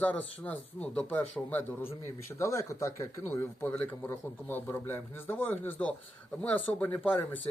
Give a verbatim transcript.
Зараз що нас ну, до першого меду, розуміємо, ще далеко, так як ну, по великому рахунку ми обробляємо гніздове гніздо. Ми особо не паримося.